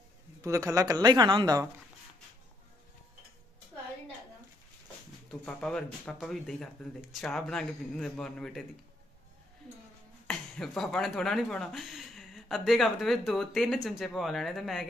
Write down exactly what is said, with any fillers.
ਤੂੰ ਤਾਂ ਖੱਲਾ ਕੱਲਾ ਹੀ ਖਾਣਾ ਹੁੰਦਾ ਵਾ। ਤੂੰ ਪਾਪਾ ਵਰਗੀ, ਪਾਪਾ ਵੀ ਇਦਾਂ ਹੀ ਕਰਦੇ ਹੁੰਦੇ, ਚਾਹ ਬਣਾ ਕੇ ਪੀਂਦੇ ਹੁੰਦੇ ਬੋਰਨਵੀਟੇ ਦੀ। ਪਾਪਾ ਨੇ ਥੋੜਾ ਨਹੀਂ ਪਾਉਣਾ, ਅੱਧੇ ਕੱਪ ਦੇ ਵਿੱਚ ਦੋ ਤਿੰਨ ਚਮਚੇ ਪਵਾ ਲੈਣੇ ਤੇ ਮੈਂ